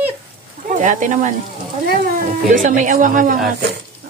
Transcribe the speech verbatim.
Si ate naman. Okay, doon sa may awang-awang ate.